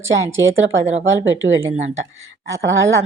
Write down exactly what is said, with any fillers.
వచ్చి ఆయన చేతిలో పది రూపాయలు పెట్టి వెళ్ళిందంట. అక్కడ వాళ్ళు